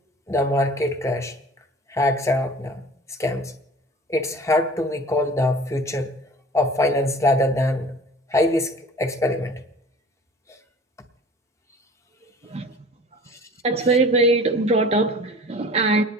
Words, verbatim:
The market crash, hacks and uh, scams. It's hard to recall the future of finance rather than high risk experiment. That's very well brought up. And